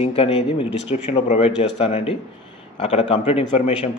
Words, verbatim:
Link అనేది మీకు డిస్క్రిప్షన్లో ప్రొవైడ్ చేస్తానండి. అక్కడ కంప్లీట్ ఇన్ఫర్మేషన్